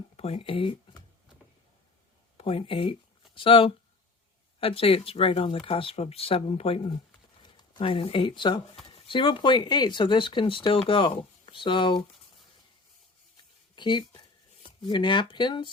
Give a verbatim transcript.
zero point eight, zero point eight. So I'd say it's right on the cusp of seven point nine and eight. So zero point eight, so this can still go. So keep your napkins